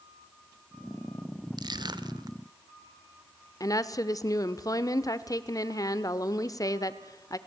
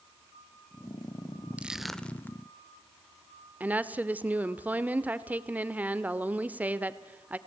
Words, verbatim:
And as to this new employment I've taken in hand, I'll only say that I,